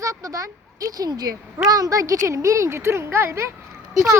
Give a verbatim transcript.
Uzatmadan ikinci rounda geçelim. Birinci turun galibi iki